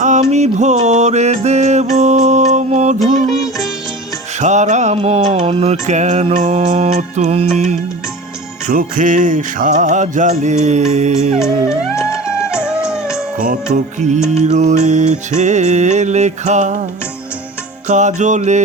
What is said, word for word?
আমি ভরে দেব মধু সারা মন, কেন তুমি চোখে সাজালে? কত কি রয়েছে লেখা কাজলে।